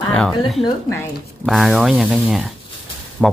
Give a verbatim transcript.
ba cái lít nước này, ba gói nha cả nhà.